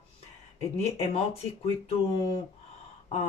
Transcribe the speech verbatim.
едни емоции, които а,